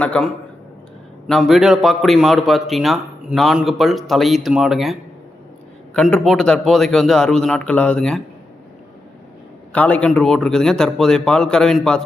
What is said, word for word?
வணக்கம். நாம் வீடியோவில் பார்க்கக்கூடிய மாடு பார்த்துட்டிங்கன்னா நான்கு பல் தலையீத்து மாடுங்க. கன்று போட்டு தற்போதைக்கு வந்து அறுபது நாட்கள் ஆகுதுங்க. காலை கன்று போட்டிருக்குதுங்க. தற்போதைய பால் கறவைன்னு பார்த்து